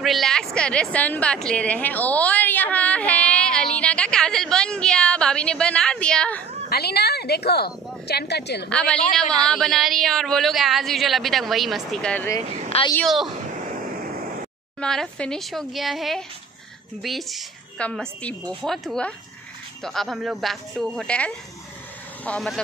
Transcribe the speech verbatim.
Relax कर रहे, sun bath ले रहे हैं। और यहाँ है अलीना का काजल बन गया, भाभी ने बना दिया। अलीना देखो चंद का चल, अब अलीना वहाँ बना रही है और वो लोग एज यूजुअल अभी तक वही मस्ती कर रहे। आइयो हमारा फिनिश हो गया है, बीच का मस्ती बहुत हुआ, तो अब हम लोग बैक टू होटल और मतलब